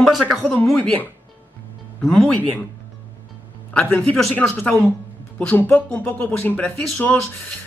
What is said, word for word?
Un Barça que ha jugado muy bien. Muy bien. Al principio sí que nos costaba un, pues un poco, un poco pues imprecisos.